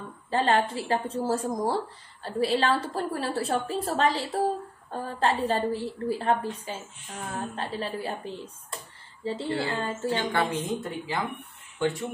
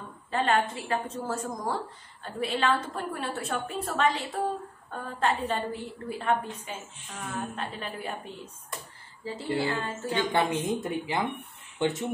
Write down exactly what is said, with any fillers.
dah lah trip dah percuma semua. Uh, duit allowance tu pun guna untuk shopping. So balik tu uh, tak adalah duit duit habis kan. Uh, hmm. Tak adalah duit habis. Jadi uh, tu yang trip kami ni trip yang percuma.